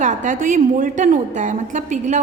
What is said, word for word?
आता है तो ये मोल्टन होता है, मतलब पिघला